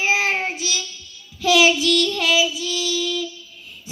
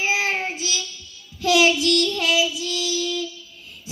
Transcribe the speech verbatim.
Hair G, hair G, hair G.